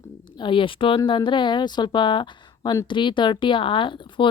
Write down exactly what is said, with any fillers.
ಎಷ್ಟೊಂದು ಅಂದರೆ ಸ್ವಲ್ಪ ಒಂದು ತ್ರೀ ತರ್ಟಿ ಆ ಫೋರ್